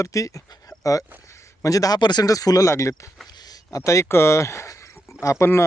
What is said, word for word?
ती म्हणजे दहा पर्सेंटच फुलं लागलेत. आता एक आपण